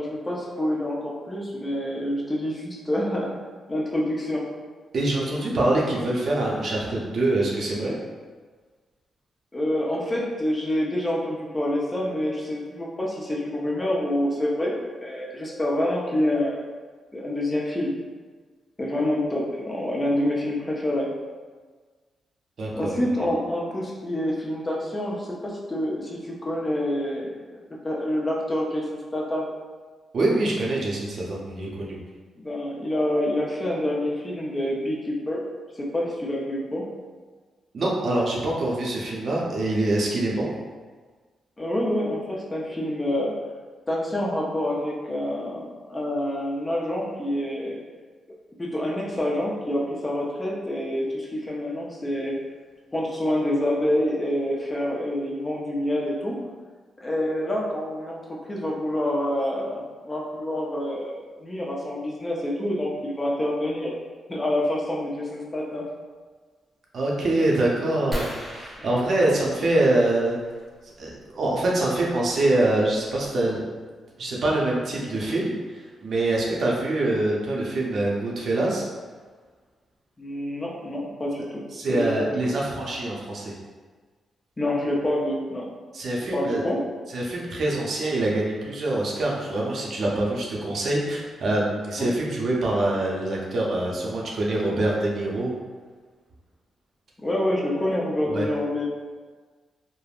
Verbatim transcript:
Je ne veux pas spoiler encore plus, mais je te dis juste l'introduction. Et j'ai entendu parler qu'ils veulent faire un Uncharted deux, est-ce que c'est vrai? Euh, en fait, j'ai déjà entendu parler de ça, mais je sais toujours pas si c'est une rumeur ou c'est vrai. Mais j'espère vraiment qu'il y ait un, un deuxième film. C'est vraiment top, genre, l'un de mes films préférés. D'accord. Ensuite, en, en tout ce qui est film d'action, je sais pas si, te- si tu connais le pe- l'acteur Jason Statham. Oui, oui, je connais Jason Statham, il est connu. Ben, il a, il a fait un dernier film de Beekeeper. Je sais pas si tu l'as vu ou pas. Non, alors j'ai pas encore vu ce film-là, et il est, est-ce qu'il est bon? Euh, ouais, ouais, en fait, c'est un film euh, d'action en rapport avec un, un agent qui est plutôt un ex-agent qui a pris sa retraite et tout ce qu'il fait maintenant, c'est prendre soin des abeilles et faire, et ils vendent du miel et tout. Et là, quand une entreprise va vouloir, euh, va vouloir euh, nuire à son business et tout, donc il va intervenir à la façon de Jason Statham. Ok, d'accord. En vrai, ça me fait, euh, en fait, ça me fait penser, euh, je sais pas si t'as- je sais pas le même type de film, mais est-ce que tu as vu, euh, toi, le film euh, Goodfellas? Non, non, pas du tout. C'est euh, C'est... Les Affranchis en français. Non, je l'ai pas vu, non. C'est un Ça film, parle de quoi? c'est un film très ancien, il a gagné plusieurs Oscars. Vraiment, si tu l'as pas vu, je te conseille. Euh, c'est un film joué par euh, les acteurs, euh, sûrement tu connais Robert De Niro. Ouais, ouais, je le connais, Robert De Ouais. Niro, mais